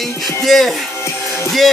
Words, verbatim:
Yeah, yeah.